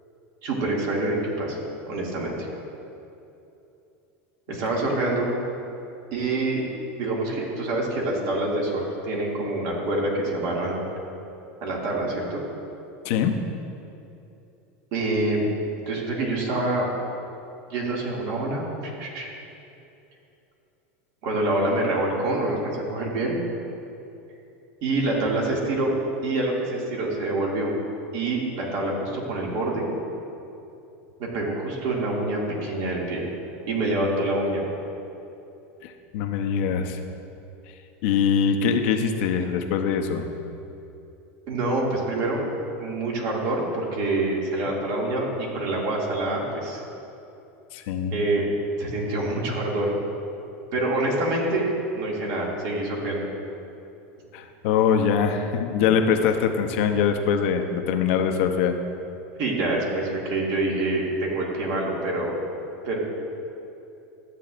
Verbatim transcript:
Súper extraño de qué pasa, honestamente. Estaba surfeando y digamos que tú sabes que las tablas de surf tienen como una cuerda que se amarra a la tabla, ¿cierto? Sí, Y resulta que yo estaba yendo hacia una ola, cuando la ola me revolcó, no alcancé a coger bien, y la tabla se estiró, y a lo que se estiró se devolvió, y la tabla justo por el borde me pegó justo en la uña pequeña del pie, y me levantó la uña. no me digas. ¿Y qué, qué hiciste después de eso? No, pues primero mucho ardor porque se levantó la uña y con el agua salada pues Sí. eh, se sintió mucho ardor. Pero honestamente no hice nada, seguí surfeando. Oh, ya, ya le prestaste atención ya después de, de terminar de surfear. Y ya después fue que yo dije, tengo el pie malo, pero, pero